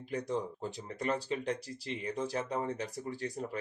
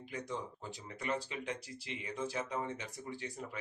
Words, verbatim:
ప్లేతో కొంచెం mythological touch ఇచ్చి ఏదో చేద్దామని దర్శకుడు చేసిన